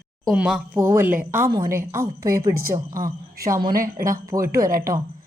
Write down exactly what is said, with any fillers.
ഉമ്മ പോവല്ലേ, ആ മോനെ ആ ഉപ്പയെ പിടിച്ചോ. ആ ഷാമോനെ എടാ പോയിട്ട് വരാട്ടോ.